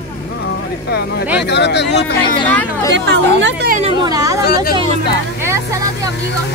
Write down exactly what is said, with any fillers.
No, ahorita no me gusta. De Paula estoy enamorada. No te gusta. Esa es la de amigos.